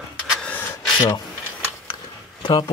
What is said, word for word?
So top